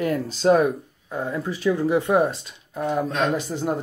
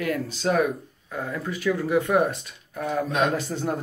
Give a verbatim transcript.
In. So, uh, Emperor's Children go first, um, no. unless there's another